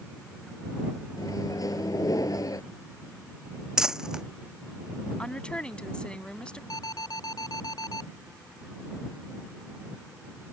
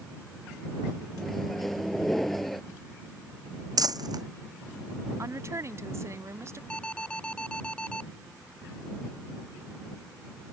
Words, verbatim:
On returning to the sitting room, Mister